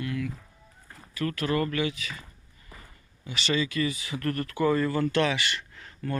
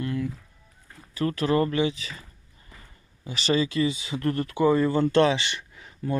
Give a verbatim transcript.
Тут роблять ще якийсь додатковий вантаж.